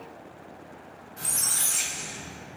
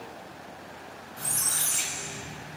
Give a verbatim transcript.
(no speech)